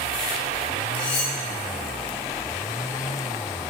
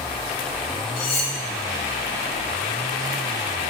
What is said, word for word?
(no speech)